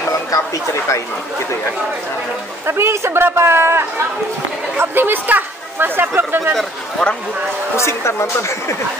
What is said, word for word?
melengkapi cerita ini, gitu ya. Tapi seberapa optimiskah Mas Syafiq dengan orang pusing kan nonton?